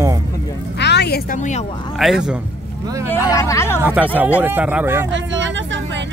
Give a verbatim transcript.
Ay, está muy aguado. A eso. No, está el sabor, está raro ya.